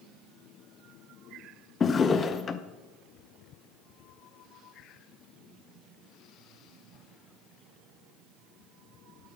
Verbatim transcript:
(no speech)